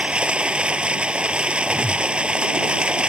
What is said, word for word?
(no speech)